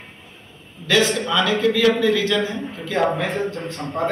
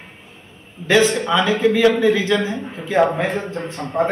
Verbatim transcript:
desk आने के भी अपने रीजन है, क्योंकि अब मैं जब संपादक